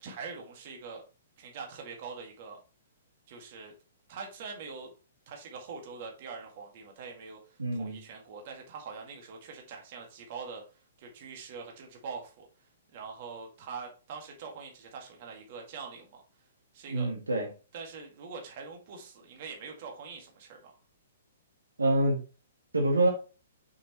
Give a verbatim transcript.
柴荣是一个评价特别高的一个，就是他虽然没有，他是一个后周的第二任皇帝嘛，他也没有统一全国，嗯、但是他好像那个时候确实展现了极高的就军事和政治抱负。然后他当时赵匡胤只是他手下的一个将领嘛，是一个、嗯、对。但是如果柴荣不死，应该也没有赵匡胤什么事儿吧？嗯，怎么说？